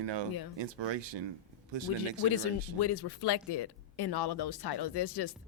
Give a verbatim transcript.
you know, yeah. inspiration, pushing Which, the next what generation. Is, what is reflected in all of those titles. There's just